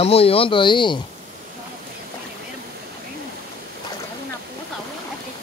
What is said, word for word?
Está muy hondo ahí.